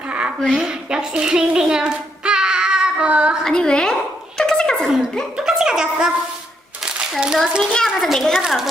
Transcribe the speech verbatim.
바보. 왜? 역시 링링은 바보. 아니 왜? 똑같이 가져갔는데? 똑같이 가져왔어. 너 세 개 하면서 네 개 가져가고